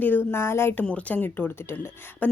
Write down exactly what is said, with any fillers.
ഇത് നാലായിട്ട് മുറിച്ചങ്ങ് ഇട്ട് കൊടുത്തിട്ടുണ്ട്. അപ്പം